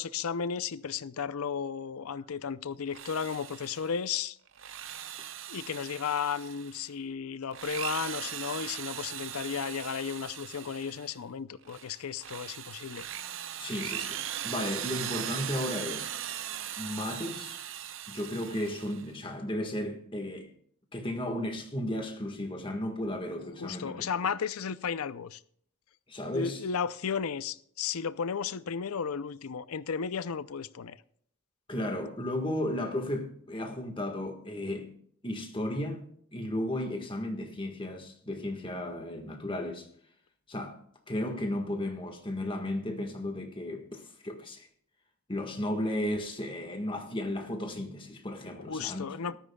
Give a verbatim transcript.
exámenes y presentarlo ante tanto directora como profesores y que nos digan si lo aprueban o si no, y si no, pues intentaría llegar ahí a una solución con ellos en ese momento, porque es que esto es imposible. Sí, sí, sí. Vale, lo importante ahora es mates. Yo creo que es un, o sea, debe ser eh, que tenga un, ex, un día exclusivo, o sea, no puede haber otro examen. Justo, o sea, mates es el final boss. ¿Sabes? La opción es si lo ponemos el primero o el último. Entre medias no lo puedes poner. Claro, luego la profe ha juntado eh, historia y luego hay examen de ciencias, de ciencias naturales. O sea, creo que no podemos tener la mente pensando de que, pf, yo qué sé, los nobles eh, no hacían la fotosíntesis, por ejemplo. Justo, o sea, no... no